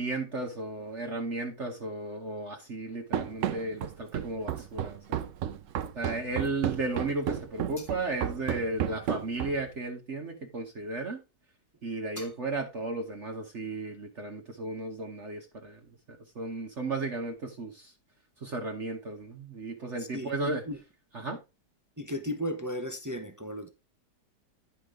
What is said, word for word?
herramientas o herramientas o, o así literalmente los trata como basura. O sea, o sea, él de lo único que se preocupa es de la familia que él tiene, que considera, y de ahí en fuera todos los demás así literalmente son unos don nadies para él. O sea, son, son básicamente sus, sus herramientas, ¿no? Y pues el sí. tipo eso de... Ajá. ¿Y qué tipo de poderes tiene? Como los...